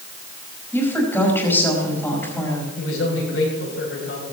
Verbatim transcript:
You forgot yourself and thought for him. He was only grateful for her